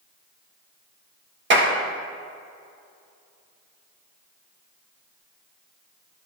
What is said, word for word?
(no speech)